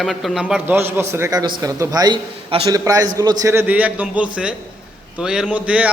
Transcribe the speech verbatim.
টমেটোর নাম্বার দশ বছরের কাগজ করা। তো ভাই আসলে প্রাইসগুলো ছেড়ে দিয়ে একদম বলছে, তো এর মধ্যে